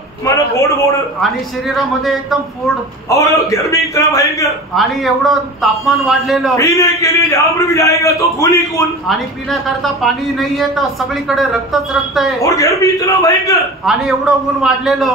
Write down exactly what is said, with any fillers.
मला फोड फोड आणि शरीरामध्ये एकदम फोड और गर्मी इतना भयंकर आणि एवढं तापमान वाढलेलं पीने के लिए जहां पर भी जाएगा तो खून ही खून आणि पिण्याकरता पाणी नाहीये तर सगळीकडे रक्तच रक्त आहे और गर्मी इतना भयंकर आणि एवढं ऊन वाढलेलं